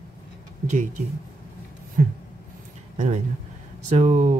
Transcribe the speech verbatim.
जी जी anyway, so